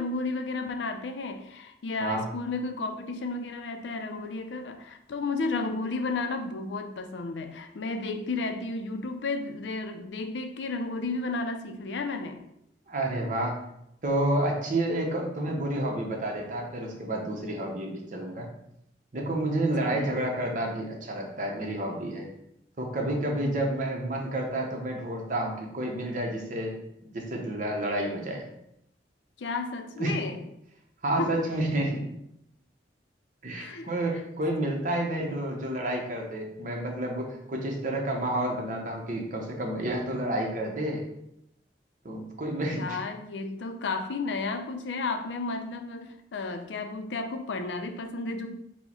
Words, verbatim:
रंगोली वगैरह बनाते हैं या हाँ स्कूल में कोई कंपटीशन वगैरह रहता है रंगोली का, तो मुझे रंगोली बनाना बहुत पसंद है। मैं देखती रहती हूँ यूट्यूब पे, दे, देख देख के रंगोली भी बनाना सीख लिया है मैंने। अरे वाह। तो अच्छी एक तुम्हें बुरी हॉबी बता देता, फिर उसके बाद दूसरी हॉबी भी चलूंगा। देखो मुझे जी लड़ाई झगड़ा करना भी अच्छा लगता है, मेरी हॉबी है। तो कभी कभी जब मैं मन करता है तो मैं ढूंढता हूँ कि कोई मिल जाए जिससे जिससे ल- लड़ाई हो जाए। क्या सच में? हाँ सच में। कोई कोई मिलता ही नहीं जो जो लड़ाई कर दे। मैं मतलब कुछ इस तरह का माहौल बनाता हूँ कि कम से कम यह तो लड़ाई कर दे। तो कोई यार ये तो काफी नया कुछ है आपने, मतलब अ, क्या बोलते हैं, आपको पढ़ना भी पसंद है जो